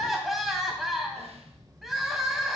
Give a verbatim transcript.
(no speech)